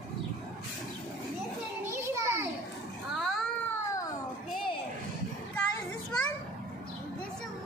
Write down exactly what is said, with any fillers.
This is Nissan. Ah, okay. Car is this one? This is